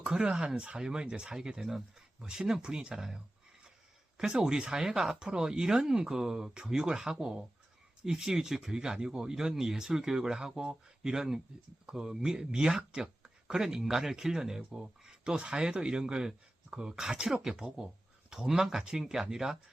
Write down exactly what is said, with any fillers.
그러한 삶을 이제 살게 되는 멋있는 분이잖아요. 그래서 우리 사회가 앞으로 이런 그 교육을 하고, 입시 위주 교육이 아니고 이런 예술 교육을 하고 이런 그 미, 미학적 그런 인간을 길러내고, 또 사회도 이런 걸 그 가치롭게 보고, 돈만 가치인 게 아니라